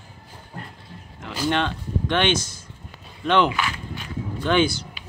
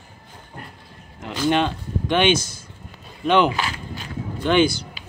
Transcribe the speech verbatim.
Oh, ina guys. Hello. Guys.